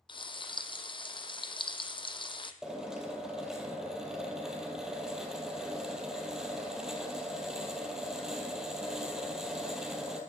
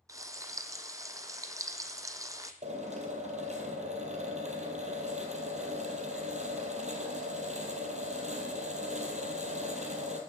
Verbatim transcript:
(no speech)